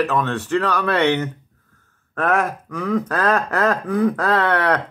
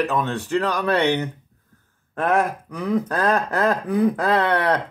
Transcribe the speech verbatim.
on us, do you know what I mean? Ah, mm, ah, ah, mm, ah.